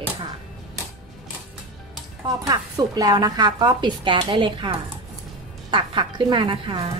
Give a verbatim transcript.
ค่ะพอผักสุกแล้วนะคะก็ปิดแก๊สได้เลยค่ะตักผักขึ้นมานะคะ